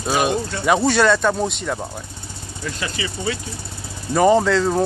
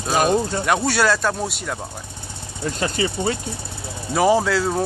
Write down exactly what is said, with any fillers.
Euh, la rouge, la rouge, elle est à moi aussi là-bas. Ouais. Elle s'assied pour tout. Non, mais bon.